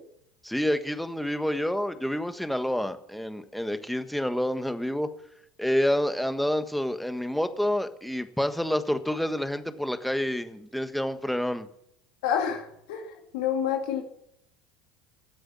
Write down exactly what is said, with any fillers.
Sí, aquí donde vivo yo, yo vivo en Sinaloa, en, en aquí en Sinaloa donde vivo, he a- andado en, su, en mi moto y pasan las tortugas de la gente por la calle y tienes que dar un frenón. Ah, no, ma, qué,